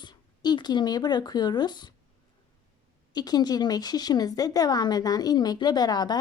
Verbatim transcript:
İlk ilmeği bırakıyoruz. İkinci ilmek şişimizde devam eden ilmekle beraber